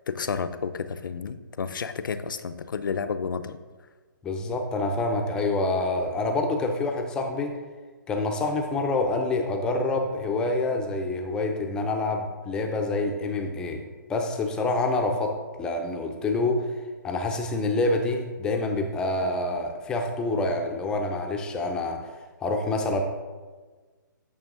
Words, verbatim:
تكسرك او كده، فاهمني؟ انت ما فيش احتكاك اصلا، انت كل لعبك بمضرب. بالظبط انا فاهمك ايوه. انا برضو كان في واحد صاحبي كان نصحني في مره وقال لي اجرب هوايه زي هوايه ان انا العب لعبه زي الام ام اي، بس بصراحه انا رفضت لان قلت له انا حاسس ان اللعبه دي دايما بيبقى فيها خطوره، يعني اللي هو انا معلش انا هروح مثلا